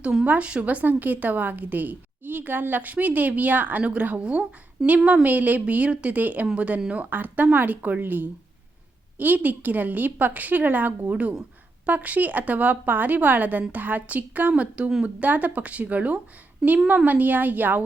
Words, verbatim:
ತುಂಬ ಶುಭ ಸಂಕೇತವಾಗಿದೆ. ಈಗ ಲಕ್ಷ್ಮೀ ದೇವಿಯ ಅನುಗ್ರಹವು ನಿಮ್ಮ ಮೇಲೆ ಬೀರುತ್ತಿದೆ ಎಂಬುದನ್ನು ಅರ್ಥ ಮಾಡಿಕೊಳ್ಳಿ. ಈ ದಿಕ್ಕಿನಲ್ಲಿ ಪಕ್ಷಿಗಳ ಗೂಡು, ಪಕ್ಷಿ ಅಥವಾ ಪಾರಿವಾಳದಂತಹ ಚಿಕ್ಕ ಮತ್ತು ಮುದ್ದಾದ ಪಕ್ಷಿಗಳು ನಿಮ್ಮ ಮನೆಯ ಯಾವ